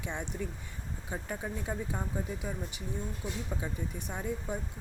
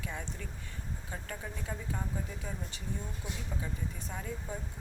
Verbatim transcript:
Gathering इकट्ठा करने का भी काम करते थे और मछलियों को भी पकड़ते थे। सारे वर्क